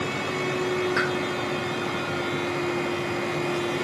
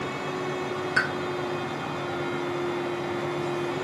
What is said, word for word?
(no speech)